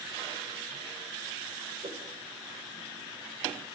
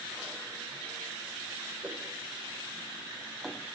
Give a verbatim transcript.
(no speech)